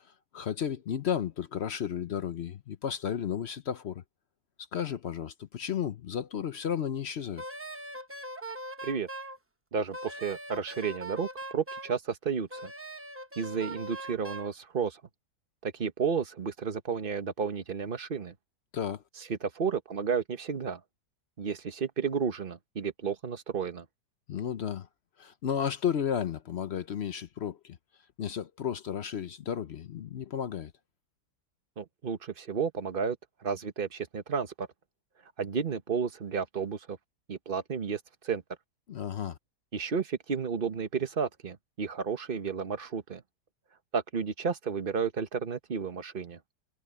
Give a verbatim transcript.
Хотя ведь недавно только расширили дороги и поставили новые светофоры. Скажи, пожалуйста, почему заторы все равно не исчезают? Привет. Даже после расширения дорог пробки часто остаются из-за индуцированного спроса. Такие полосы быстро заполняют дополнительные машины. Так, Светофоры помогают не всегда, если сеть перегружена или плохо настроена. ну да. Ну а что реально помогает уменьшить пробки, если просто расширить дороги не помогает? Ну, лучше всего помогают развитый общественный транспорт, отдельные полосы для автобусов и платный въезд в центр. Ага, Еще эффективны удобные пересадки и хорошие веломаршруты. Так люди часто выбирают альтернативы машине.